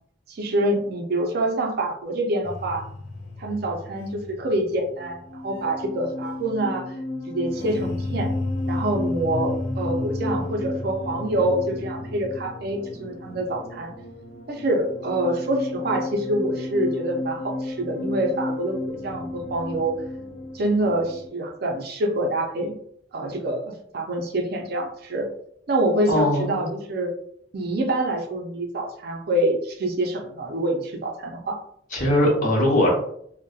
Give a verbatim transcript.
其实你比如说像法国这边的话，他们早餐就是特别简单，然后把这个法棍啊直接切成片，然后抹呃果酱或者说黄油，就这样配着咖啡，这就是他们的早餐。但是呃，说实话，其实我是觉得蛮好吃的，因为法国的果酱和黄油真的是很适合搭配呃这个法棍切片这样吃。那我会想知道，哦，就是你一般来说，你早餐会吃些什么呢？如果你吃早餐的话。其实呃，如果